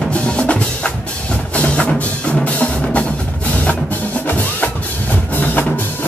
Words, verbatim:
(no speech)